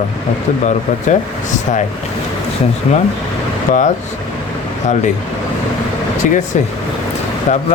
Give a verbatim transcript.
অর্থাৎ বারো পাঁচা ষাট সমান পাঁচ হালি। ঠিক আছে, তারপর